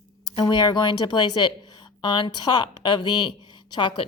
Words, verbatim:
and we are going to place it on top of the chocolate